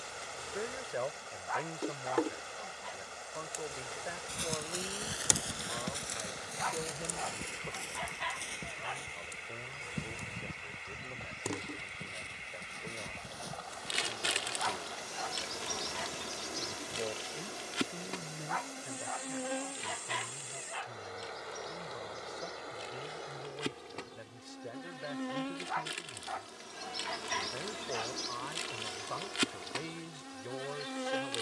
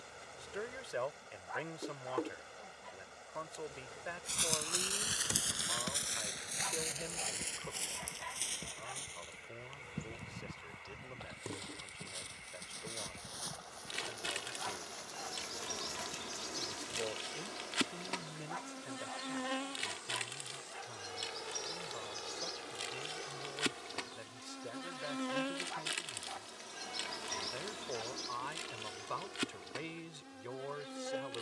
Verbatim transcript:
Stir yourself and bring some water. Let Funzel be fat or lean while I kill him and cook him. One of the poor little sister did lament when she had to fetch the water. Still eighteen minutes and a half behind his time, and Bob such a dig in the waistcoat that he staggered back into the country house. And therefore I am about to raise your salary.